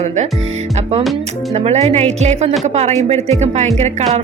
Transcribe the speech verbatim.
അപ്പം നമ്മൾ night life എന്നൊക്കെ പറയുമ്പോഴത്തേക്കും ഭയങ്കര കളർ